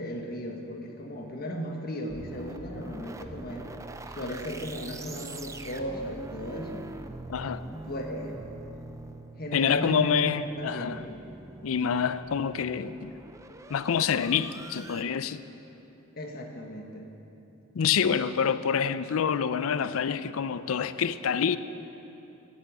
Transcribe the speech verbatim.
el río, porque es como, primero es más frío y segundo normalmente como es, suele ser como una zona montañosa y todo eso, Ajá. pues genera Genera como me... un Ajá. ambiente. Y más como que... Más como serenito, se podría decir. Exactamente. Sí, bueno, pero por ejemplo, lo bueno de la playa es que como todo es cristalino,